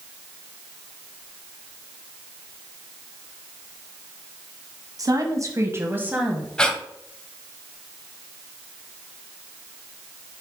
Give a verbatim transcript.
Simon Screecher was silent.